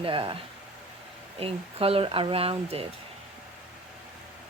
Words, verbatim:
uh, in color around it.